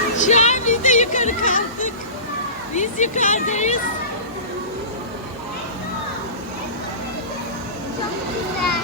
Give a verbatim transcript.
Şu an biz de yukarı kalktık. Biz yukarıdayız.